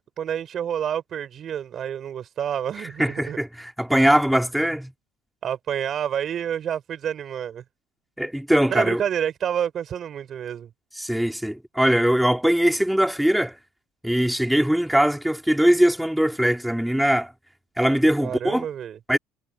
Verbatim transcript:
Quando a gente ia rolar, eu perdia, aí eu não gostava. Apanhava bastante? Apanhava, aí eu já fui desanimando. É, então, Não, cara, eu brincadeira, é que tava cansando muito mesmo. sei, sei. Olha, eu, eu apanhei segunda-feira e cheguei ruim em casa que eu fiquei dois dias tomando Dorflex. A menina, ela me derrubou, Caramba, velho.